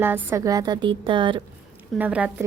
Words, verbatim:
सगळ्यात आधी तर नवरात्री